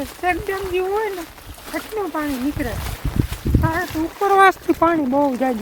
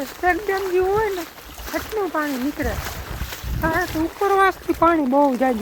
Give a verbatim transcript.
Dam જેવું હોય ને ઘટનું પાણી નીકળે. આ તો ઉપરવાસથી પાણી બહુ જાય.